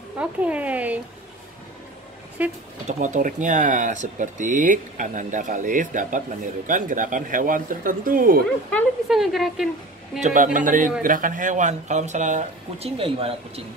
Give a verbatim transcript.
Oke. Okay. Sip. Untuk motoriknya, seperti Ananda Khalif dapat menirukan gerakan hewan tertentu. Hmm, Khalif bisa ngegerakin. Coba meniru gerakan hewan. Kalau misalnya kucing kayak gimana kucing?